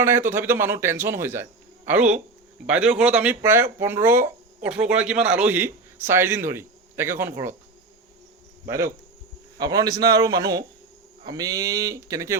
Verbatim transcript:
কাৰণে তথাপিতো মানুহ টেনশ্যন হৈ যায়। আৰু বাইদেউৰ ঘৰত আমি প্ৰায় পোন্ধৰ ওঠৰগৰাকীমান আলহী চাৰিদিন ধৰি একেখন ঘৰত। বাইদেউ আপোনাৰ নিচিনা আৰু মানুহ আমি কেনেকৈ